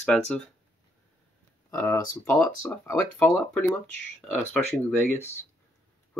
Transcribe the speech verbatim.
expensive. Uh, some Fallout stuff. I like Fallout pretty much, uh, especially New Vegas.